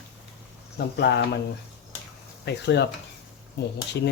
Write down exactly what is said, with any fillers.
น้ำปลามันไปเคลือบหมูชิ้น